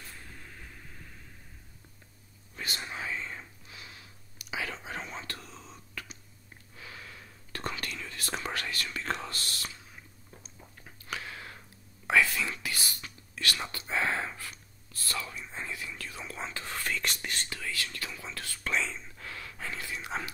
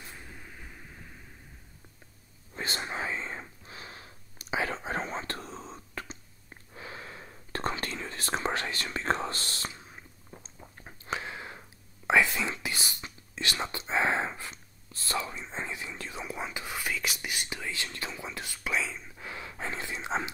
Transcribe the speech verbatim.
Listen, I I don't I don't want to to, to continue this conversation because I think this is not uh, solving anything. You don't want to fix the situation. You don't want to explain anything. I'm